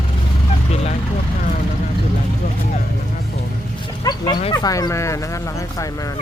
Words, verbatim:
ปิดร้านชั่วคราวนะครับปิดร้านชั่วขณะนะครับผมเราให้ไฟมานะฮะเราให้ไฟมา